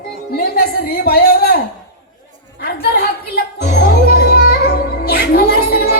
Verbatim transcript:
ನಿಮ್ಮ ಹೆಸರು ರೀ ಬಾಯಿ ಅವ್ರ ಅರ್ಧರ್ ಹಾಕಿಲ್ಲ ಯಾಕೆ